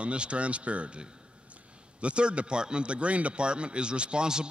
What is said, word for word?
on this transparency. The third department, the grain department, is responsible